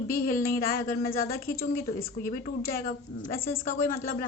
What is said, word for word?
भी हिल नहीं रहा है, अगर मैं ज़्यादा खींचूंगी तो इसको ये भी टूट जाएगा, वैसे इसका कोई मतलब